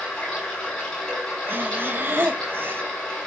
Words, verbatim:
(no speech)